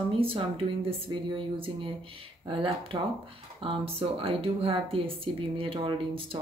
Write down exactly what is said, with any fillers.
me, so I'm doing this video using a, a laptop. Um, so I do have the S T B Minute already installed.